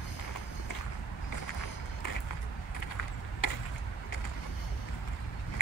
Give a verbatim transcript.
(no speech)